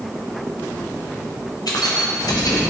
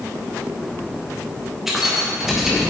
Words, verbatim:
(no speech)